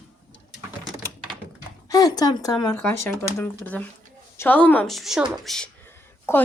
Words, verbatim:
He tamam tamam arkadaşlar, gördüm gördüm. Çalmamış, bir şey olmamış.